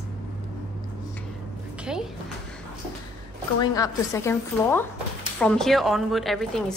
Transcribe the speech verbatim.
Okay, going up to second floor. From here onward, everything is